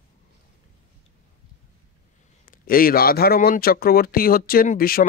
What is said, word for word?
এই রাধারমণ চক্রবর্তী হচ্ছেন বিশ্বনাথ